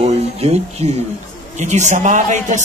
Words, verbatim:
Oj, děti. Děti, zamávejte